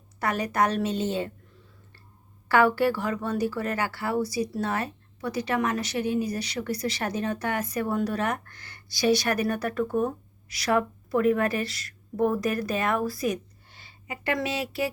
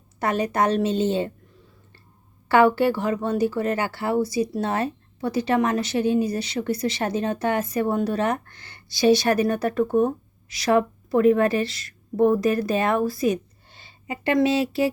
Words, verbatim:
তালে তাল মিলিয়ে। কাউকে ঘরবন্দি করে রাখা উচিত নয়। প্রতিটা মানুষেরই নিজস্ব কিছু স্বাধীনতা আছে বন্ধুরা। সেই স্বাধীনতাটুকু সব পরিবারের বউদের দেওয়া উচিত। একটা মেয়েকে